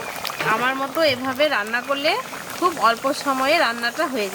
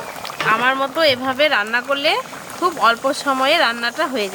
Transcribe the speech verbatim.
আমার মতো এভাবে রান্না করলে খুব অল্প সময়ে রান্নাটা হয়ে যায়।